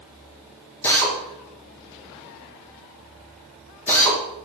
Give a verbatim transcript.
(no speech)